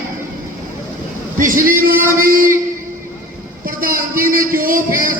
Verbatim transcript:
ਪਿਛਲੀ ਵਾਰ ਵੀ ਪ੍ਰਧਾਨ ਜੀ ਨੇ ਜੋ ਫੈਸਲਾ